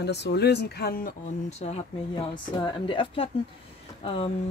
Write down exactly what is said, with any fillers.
man das so lösen kann und äh, habe mir hier aus äh, M D F-Platten ähm,